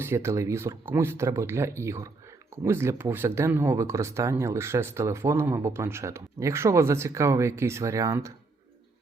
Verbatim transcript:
є телевізор, комусь треба для ігор, комусь для повсякденного використання лише з телефоном або планшетом. Якщо вас зацікавив якийсь варіант,